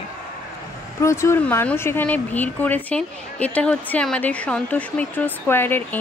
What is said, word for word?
প্রচুর মানুষ এখানে ভিড় করেছেন। এটা হচ্ছে আমাদের সন্তোষ মিত্র স্কোয়ারের